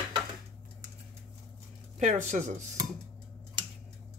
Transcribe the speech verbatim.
pair of scissors.